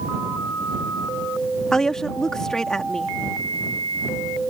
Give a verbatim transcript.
Alyosha, look straight at me.